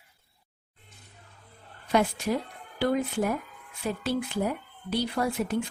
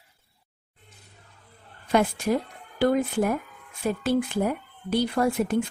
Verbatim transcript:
first டூல்ஸில் செட்டிங்ஸில் default settings